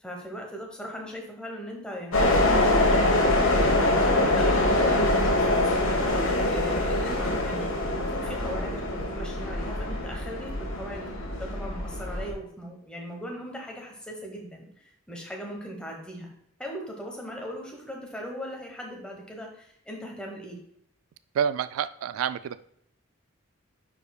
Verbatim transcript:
ففي الوقت ده بصراحة أنا شايفة فعلًا إن أنت يعني في قواعد إحنا ماشيين عليها، فأنت أخلّي القواعد دي، ده طبعًا مأثّر عليَّ وفي مو يعني موضوع النوم ده حاجة حساسة جدًا، مش حاجة ممكن تعدّيها، حاول تتواصل معاه الأول وشوف رد فعله، هو اللي هيحدد بعد كده أنت هتعمل إيه. فعلًا معاكِ حق، أنا هاعمل كده.